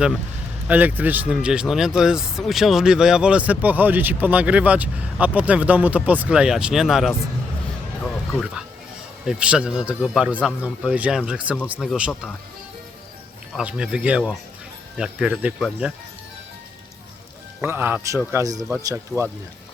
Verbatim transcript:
elektrycznym gdzieś, no nie, to jest uciążliwe, ja wolę sobie pochodzić i ponagrywać, a potem w domu to posklejać, nie, naraz. O kurwa, wszedłem do tego baru za mną, powiedziałem, że chcę mocnego szota, aż mnie wygięło, jak pierdykłem, nie? A przy okazji zobaczcie, jak tu ładnie.